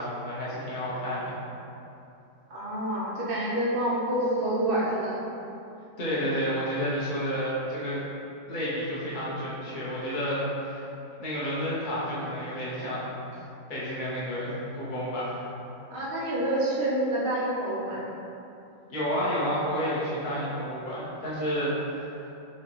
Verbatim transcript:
呃还是挺好看的。啊，就感觉跟逛 Costco 是玩儿的。对对对，我觉得你说的这个类比就非常准确。我觉得那个伦敦塔就可能有点像北京的那个故宫吧。啊，那你有没有去那个大英博物馆？有啊有啊，我也有去大英博物馆，但是